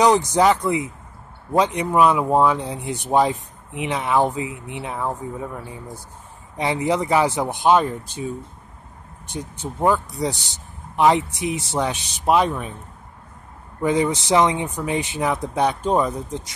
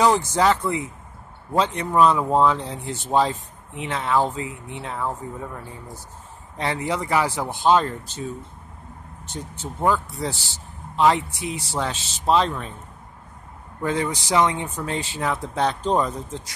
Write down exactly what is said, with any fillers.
know exactly what Imran Awan and his wife Nina Alvi, Nina Alvi, whatever her name is, and the other guys that were hired to to to work this I T slash spy ring, where they were selling information out the back door. The, the